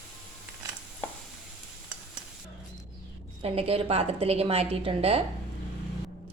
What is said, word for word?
വെണ്ടയ്ക്ക ഒരു പാത്രത്തിലേക്ക് മാറ്റിയിട്ടുണ്ട്.